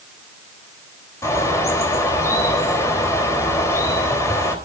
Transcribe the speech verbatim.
(no speech)